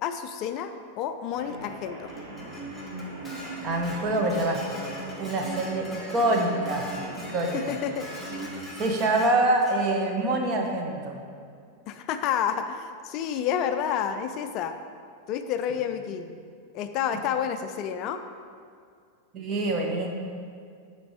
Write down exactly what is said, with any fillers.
Azucena o Moni Argento. A mi juego me llama una serie icónica. icónica. Se llamaba eh, Moni Argento. Sí, es verdad, es esa. Tuviste re bien, Vicky. Estaba, estaba buena esa serie, ¿no? Sí, buenísimo.